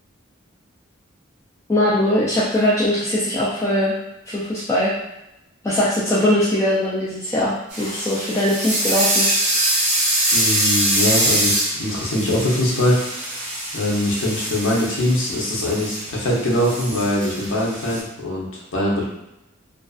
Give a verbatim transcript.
Mario, ich habe gehört, du interessierst dich auch voll für Fußball. Was sagst du zur Bundesliga so dieses Jahr? Wie ist so für deine Teams gelaufen? Mm, Ja, also ich interessiere mich auch für Fußball. Ähm, ich finde, für meine Teams ist es eigentlich perfekt gelaufen, weil ich bin Bayern-Fan und Bayern wird